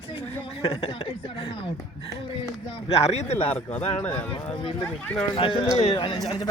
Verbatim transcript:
അറിയത്തില്ല ആർക്കും, അതാണ് വീട്ടിൽ നിൽക്കുന്നതുകൊണ്ട്.